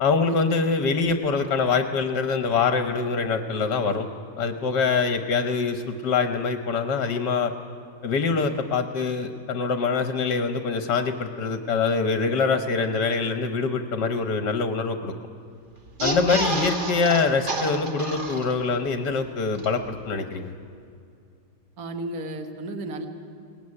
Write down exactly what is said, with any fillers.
அவங்களுக்கு வந்து வெளிய போறதுக்கான வாய்ப்புகள்ங்கிறது அந்த வார விடுமுறை நாட்கள்ல தான் வரும். அது போக எப்பயாவது சுற்றுலா இந்த மாரி போனா தான் அதிகமா வெளி உலகத்த பார்த்து தன்னோட மனச நிலைய வந்து கொஞ்சம் சாந்திப்படுத்துறதுக்கு, அதாவது ரெகுலரா செய்ற இந்த வேலைகள்லேருந்து விடுபட்ட மாரி ஒரு நல்ல உணர்வ குடுக்கும். அந்த மாரி இயற்கையா ரசிக்கிறது வந்து குடும்பத்து உறவுகள வந்து எந்த அளவுக்கு பலப்படுத்தும்னு நெனைக்கிறீங்க? ஆ நீங்க சொன்னது நல்